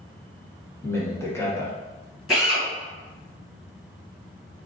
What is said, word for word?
Mentecata.